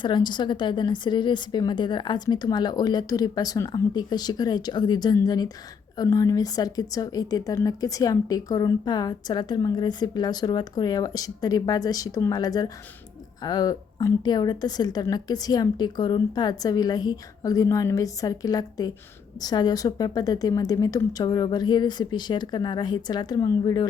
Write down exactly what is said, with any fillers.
सर्वांचे स्वागत आहे धनश्री रेसिपीमध्ये। तर आज मी तुम्हाला ओल्या तुरीपासून आमटी कशी करायची अगदी झणझणीत नॉनव्हेज सारखी चव येते, तर नक्कीच ही आमटी करून पहा। चला तर मग रेसिपीला सुरुवात करूया। अशी तरीबाज अशी तुम्हाला जर आमटी आवडत असेल तर नक्कीच ही आमटी करून पहा। चवीलाही अगदी नॉनव्हेज सारखी लागते। साध्या सोप्या पद्धतीमध्ये मी तुमच्याबरोबर ही रेसिपी शेअर करणार आहे। चला तर मग व्हिडिओ